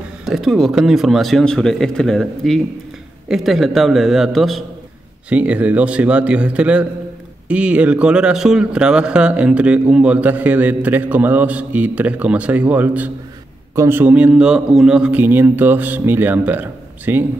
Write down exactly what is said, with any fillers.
Estuve buscando información sobre este L E D y esta es la tabla de datos, ¿sí? Es de doce vatios este L E D y el color azul trabaja entre un voltaje de tres coma dos y tres coma seis volts, consumiendo unos quinientos miliamperios, ¿sí?